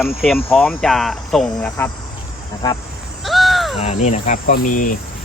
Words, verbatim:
เตรียมพร้อมจะส่งนะครับนะครับอ่านี่นะครับก็มี